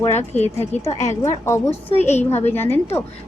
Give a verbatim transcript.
পকোড়া খেয়ে থাকি, তো একবার অবশ্যই এইভাবে জানেন তো